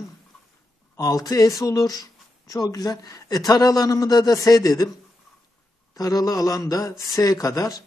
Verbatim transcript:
altı S olur. Çok güzel. E, taralanımı da da S dedim. Taralı alanda S kadar